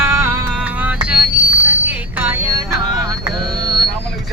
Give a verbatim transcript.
जनी संगे काय नाथ